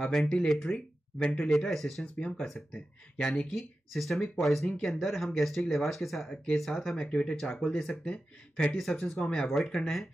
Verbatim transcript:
Ventilatory ventilator assistance भी हम कर सकते हैं, यानी कि सिस्टमिक पॉइजनिंग के अंदर हम गैस्ट्रिक लेवाज के साथ के साथ हम एक्टिवेटेड चारकोल दे सकते हैं। फैटी सब्सटेंस को हमें अवॉइड करना है,